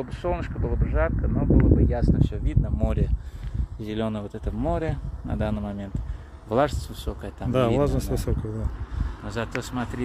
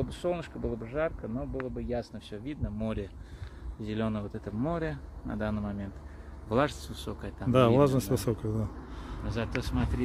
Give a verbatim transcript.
Было бы солнышко, было бы жарко, но было бы ясно все видно, море, зеленое вот это море на данный момент. Влажность высокая там. Да, видно, влажность да. высокая, да. Но зато смотри.